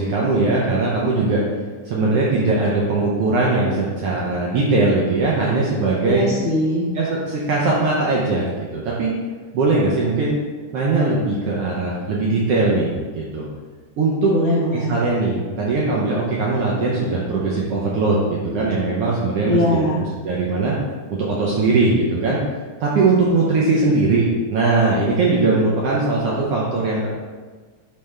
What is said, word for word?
kamu ya, karena kamu juga sebenarnya tidak ada pengukuran yang secara detail gitu ya, hanya sebagai Iya sih. ya se se kasat mata aja gitu. Tapi boleh nggak sih mungkin nanya lebih ke arah lebih detail nih gitu. Untuk Boleh boleh. misalnya nih, tadi kan kamu bilang, oke kamu latihan sudah progressive overload gitu kan, yang memang sebenarnya mesti Iya. fokus dari mana, untuk otot sendiri gitu kan. Tapi untuk nutrisi sendiri, nah ini kan juga merupakan salah satu faktor yang